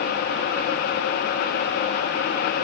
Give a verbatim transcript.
(no speech)